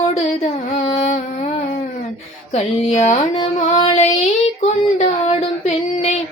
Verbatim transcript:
கல்யாண மாலை கொண்டாடும் பெண்ணே